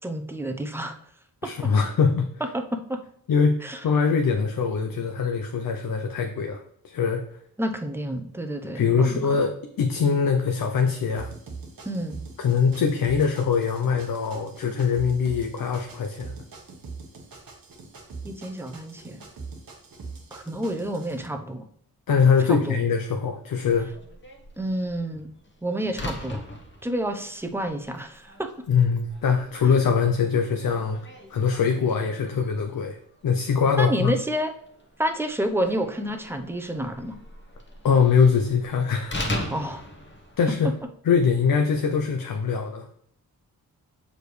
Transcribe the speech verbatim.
种地的地方。是吗？因为刚来瑞典的时候，我就觉得它这里蔬菜实在是太贵了，就是那肯定，对对对，比如说一斤那个小番茄啊，嗯，可能最便宜的时候也要卖到折成人民币快二十块钱。一斤小番茄，可能我觉得我们也差不多，但是它是最差不多。便宜的时候，就是嗯，我们也差不多，这个要习惯一下。嗯，但除了小番茄，就是像很多水果啊，也是特别的贵。那西瓜的那你那话，些番茄水果，你有看它产地是哪儿的吗？哦，没有仔细看，哦，但是瑞典应该这些都是产不了的。